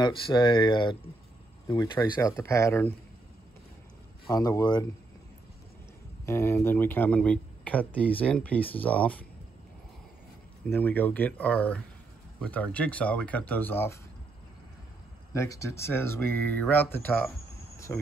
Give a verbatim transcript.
Notes say, uh, then we trace out the pattern on the wood, and then we come and we cut these end pieces off, and then we go get our, with our jigsaw, we cut those off. Next it says we route the top.